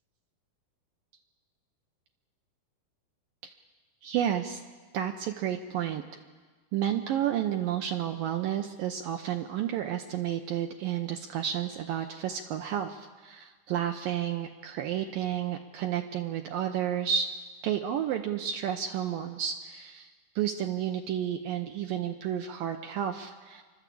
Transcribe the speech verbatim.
Yes, that's a great point. Mental and emotional wellness is often underestimated in discussions about physical health. Laughing, creating, connecting with others, they all reduce stress hormones, boost immunity, and even improve heart health.